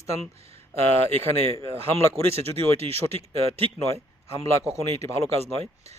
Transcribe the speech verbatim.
পাকিস্তান এখানে হামলা করেছে, যদিও এটি সঠিক ঠিক নয়, হামলা কখনোই এটি ভালো কাজ নয়।